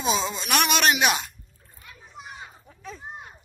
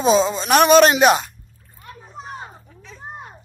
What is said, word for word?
நான் வரேன் இல்லையா?